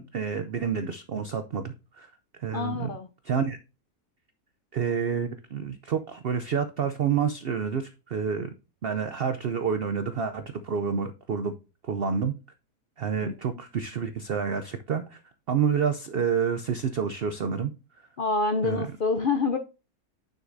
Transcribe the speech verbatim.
e, benimledir. Onu satmadı. E, Aa. Yani e, çok böyle fiyat performans ürünüdür. E, yani her türlü oyun oynadım. Her türlü programı kurdum, kullandım. Yani çok güçlü bir bilgisayar gerçekten. Ama biraz e, sesli çalışıyor sanırım. Aa, hem E, de nasıl?